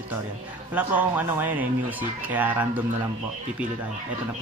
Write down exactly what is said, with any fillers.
tutorial. Wala po akong ano ngayon eh, music, kaya random na lang po. Pipili tayo. Ito na po.